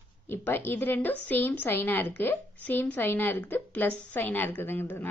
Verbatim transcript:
இப்போ இது ரெண்டும் சேம் சைனாக இருக்குது சேம் சைனாக இருக்குது ப்ளஸ் சைனாக இருக்குதுங்கிறதுனால